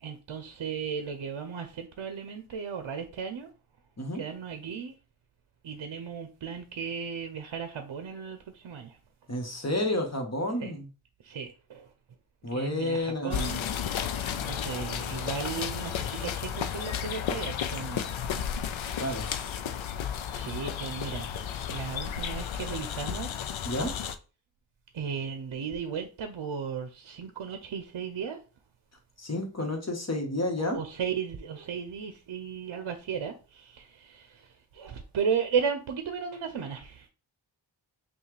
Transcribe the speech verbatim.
Entonces lo que vamos a hacer probablemente es ahorrar este año, uh-huh. quedarnos aquí y tenemos un plan que es viajar a Japón en el próximo año. ¿En serio? ¿Japón? Sí. sí. Bueno. Eh, Japón, eh, igual claro. Sí, eh, mira, la última vez que revisamos, ¿ya? Eh, de ida y vuelta por cinco noches y seis días. Cinco noches, seis días ya. O seis, o seis días y algo así era. Pero era un poquito menos de una semana.